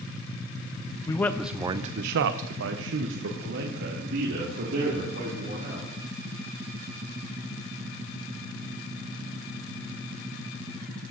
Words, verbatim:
We went this morning to the shops to buy shoes for Palenka and Vida, for there they're quite worn out.